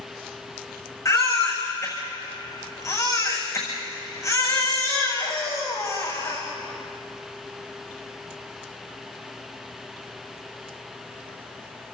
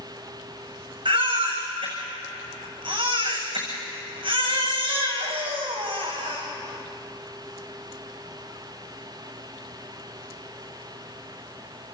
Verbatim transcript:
(no speech)